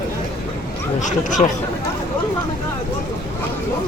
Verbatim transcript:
Een stuk zeg.